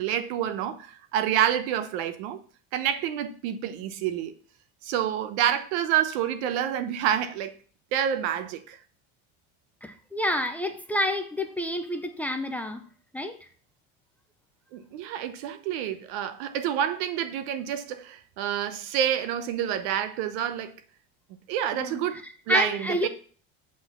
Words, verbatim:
relate to a no a reality of life, no, connecting with people easily. So directors are storytellers, and behind like they're the magic. Yeah, it's like they paint with the camera, right? Yeah, exactly. Uh, it's a one thing that you can just uh, say, you know, single word directors are like, yeah, that's a good And line. uh, The you